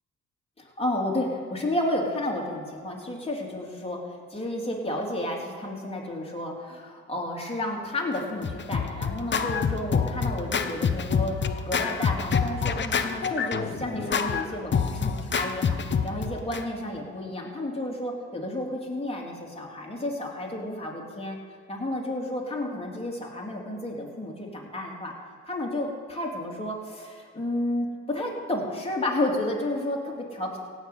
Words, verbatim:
哦，对，我身边我有看到过这种情况。其实确实就是说，其实一些表姐呀，其实她们现在就是说，呃，是让他们的父母去带。然后呢，就是说我看到我就觉得就是说隔代带哈，虽然说确实就是像你说的有一些文化上的差异哈，然后一些观念上也不一样。他们就是说有的时候会去溺爱那些小孩儿，那些小孩就无法无天。然后呢，就是说他们可能这些小孩没有跟自己的父母去长大的话，他们就太怎么说，嗯，不太懂事吧，我觉得就是说特别调皮。